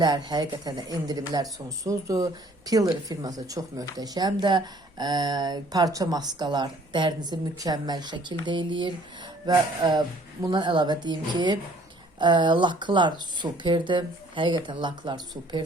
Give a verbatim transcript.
Həqiqətən də endirimlər sonsuzdur. Pillar firması çox möhtəşəm də. E, parça maskalar dərinizi mükəmməl şəkildə eləyir. Və e, bundan əlavə deyim ki, e, laklar superdir. Həqiqətən laklar superdir.